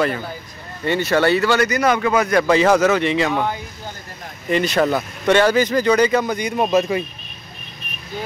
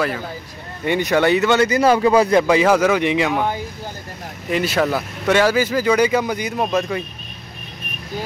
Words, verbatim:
भाई इंशाल्लाह ईद वाले दिन आपके पास भाई हाजिर हो जाएंगे हम इंशाल्लाह। तो रियाज भाई इसमें जोड़े क्या मजीद मोहब्बत कोई?